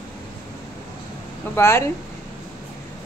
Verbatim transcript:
பாரு